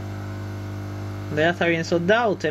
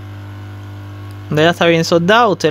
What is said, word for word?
Daí ela tá in sold out.